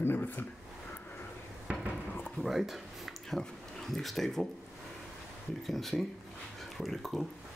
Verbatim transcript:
and everything. Right, have this table, you can see, it's really cool.